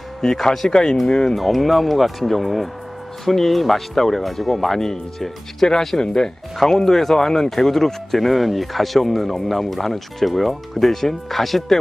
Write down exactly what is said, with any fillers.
이 가시가 있는 엄나무 같은 경우 순이 맛있다고 그래가지고 많이 이제 식재를 하시는데, 강원도에서 하는 개구두릅 축제는 이 가시 없는 엄나무로 하는 축제고요. 그 대신 가시 때문에